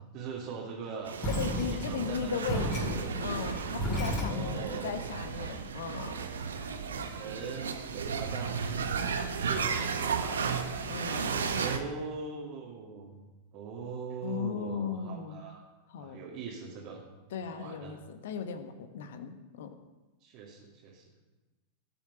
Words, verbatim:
就是说这个，这个已经这个已经一个位置，嗯，它不在上面，是在下面，嗯。呃，好像。哦哦，好吧，好有意思这个。对啊，很有意思，但有点难，嗯。确实，确实。